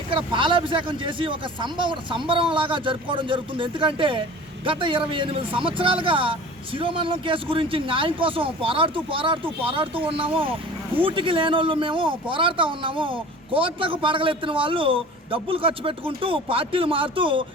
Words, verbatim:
ఇక్కడ పాలాభిషేకం చేసి ఒక సంబర సంబరం లాగా జరుపుకోవడం జరుగుతుంది. ఎందుకంటే గత ఇరవై ఎనిమిది సంవత్సరాలుగా శిరోమండలం కేసు గురించి న్యాయం కోసం పోరాడుతూ పోరాడుతూ పోరాడుతూ ఉన్నాము. కూటికి లేనోళ్ళు మేము పోరాడుతూ ఉన్నాము. కోట్లకు పడగలెత్తిన వాళ్ళు డబ్బులు ఖర్చు పెట్టుకుంటూ పార్టీలు మారుతూ